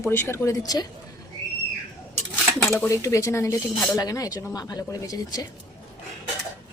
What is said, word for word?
পরিষ্কার করে দিচ্ছে, ভালো করে একটু বেছে না নিলে ঠিক ভালো লাগে না, এর জন্য মা ভালো করে বেছে দিচ্ছে।